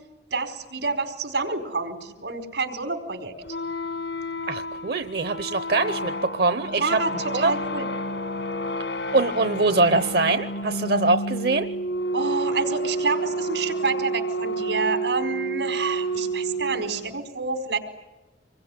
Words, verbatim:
dass wieder was zusammenkommt und kein Soloprojekt. Ach cool, nee, habe ich noch gar nicht mitbekommen. Ich ja, habe total cool. Und, und wo soll das sein? Hast du das auch gesehen? Oh, also ich glaube, es ist ein Stück weiter weg von dir. Ähm, ich weiß gar nicht, irgendwo vielleicht